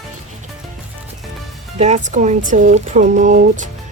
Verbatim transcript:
That's going to promote